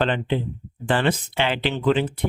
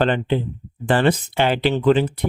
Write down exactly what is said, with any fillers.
చెప్పాలంటే ధనుష్ యాక్టింగ్ గురించి